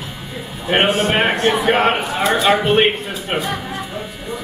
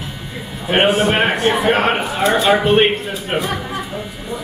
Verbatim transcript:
And on the back, it's got our, our belief system.